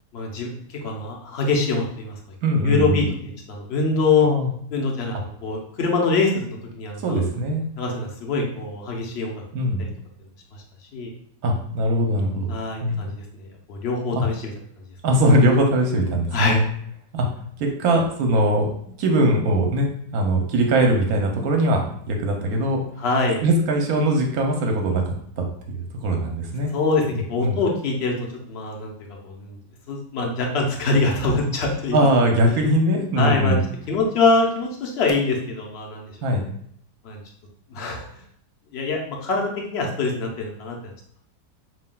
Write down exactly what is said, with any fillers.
まあ、じ結構あの、激しい音と言いますか、ユーロビートってちょっとあの、運動ああ。運動じゃない、あの、こう、車のレースの時にあそうでの、すね。流すようなすごいこう激しい音楽があったうん。りとかっていうのもしましたし。あ、なるほどなるほど。はい、って感じですね。こう両方あ。試してみたって感じですあ、ね。そう、両方試してみたんですね。はい。あ、結果、その、気分をね、あの、切り替えるみたいなところには役立ったけど、はい。ストレス解消の実感はそれほどなかったっていうところなんですね。そうですね、結構うん。音を聞いてるとちょっとまあ、なんていうかこう、うん、そまあ、若干疲れが溜まっちゃうと言いますか。ああ、逆にね。うんうはい、まあ、ちょっん。と気持ちは気持ちとしてはいいんですけど、まあ、なんでしょう。はい。まあ、ちょっと、まあ、いやいや、ま、体的にはストレスになってるのかなってのはちょっと